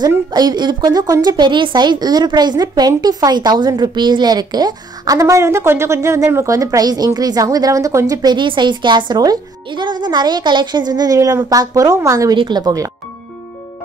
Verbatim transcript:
இதுக்கு வந்து கொஞ்சம் பெரிய சைஸ். இதோட ப்ரைஸ் வந்து டுவெண்ட்டி ஃபைவ் தௌசண்ட் ருபீஸில் இருக்குது. அந்த மாதிரி வந்து கொஞ்சம் கொஞ்சம் வந்து நமக்கு வந்து ப்ரைஸ் இன்க்ரீஸ் ஆகும். இதில் வந்து கொஞ்சம் பெரிய சைஸ் கேசரோல். இதில் வந்து நிறைய கலெக்ஷன்ஸ் வந்து இந்த வீடியோவில் நம்ம பார்க்க போகிறோம். வாங்க வீடியோக்குள்ளே போகலாம்.